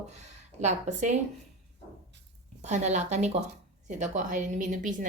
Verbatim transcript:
ꯂꯥꯛꯄꯁꯦ ꯐꯅ ꯂꯥꯛꯀꯅꯤꯀꯣ ꯁꯤꯗꯀꯣ ꯍꯥꯏꯗꯤ ꯅꯨꯃꯤꯠ ꯅꯨꯄꯤꯁꯤꯅ